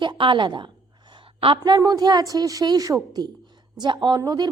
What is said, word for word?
আলাদা। আপনার মধ্যে আছে সেই শক্তি যা অন্যদের